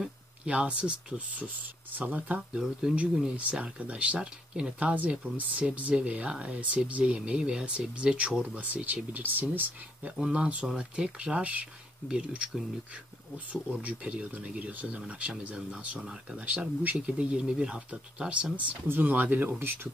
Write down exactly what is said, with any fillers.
Yağsız tuzsuz salata. Dördüncü günü ise arkadaşlar yine taze yapılmış sebze veya e, sebze yemeği veya sebze çorbası içebilirsiniz. Ve ondan sonra tekrar bir üç günlük o su orucu periyoduna giriyorsunuz hemen akşam ezanından sonra arkadaşlar. Bu şekilde yirmi bir hafta tutarsanız uzun vadeli oruç tut